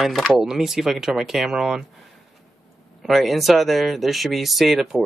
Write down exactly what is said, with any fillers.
the hole. Let me see if I can turn my camera on. Alright, inside there, there should be SATA ports.